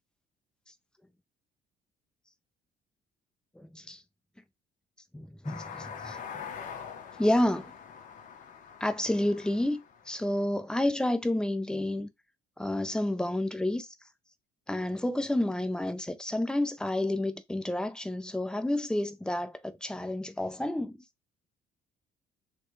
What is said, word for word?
Yeah, absolutely. So I try to maintain uh, some boundaries and focus on my mindset. Sometimes I limit interaction. So have you faced that a challenge often?